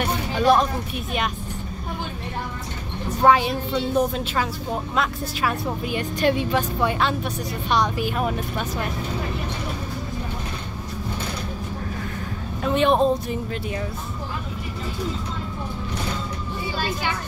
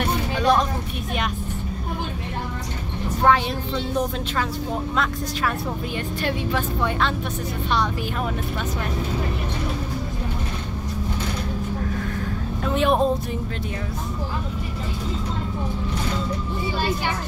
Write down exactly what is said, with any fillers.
A lot of enthusiasts. Ryan from Northern Transport, Max's Transport Videos, Toby Busboy, and Buses with Harvey, who on this bus with. And we are all doing videos.